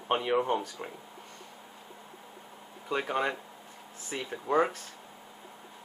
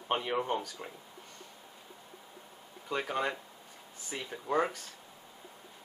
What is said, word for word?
on your home screen. Click on it, see if it works.